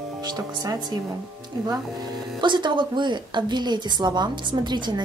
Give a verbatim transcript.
что касается его угла. После того, как вы обвели эти слова, смотрите на